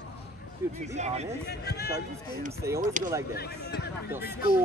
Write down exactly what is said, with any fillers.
Dude, to be honest, Chargers games, they always go like this. They'll score.